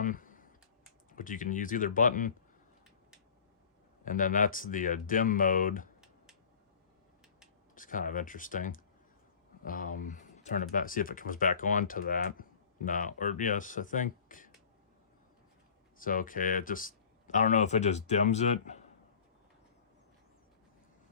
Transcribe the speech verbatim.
but you can use either button. And then that's the uh, dim mode. It's kind of interesting. Um, turn it back, see if it comes back on to that. No, or yes, I think it's okay. It just, I don't know if it just dims it.